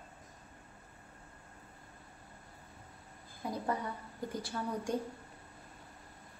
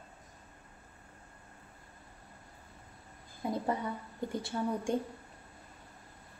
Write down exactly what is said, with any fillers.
आणि पहा किती छान होते.